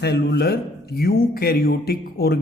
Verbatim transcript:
cellular eukaryotic organism.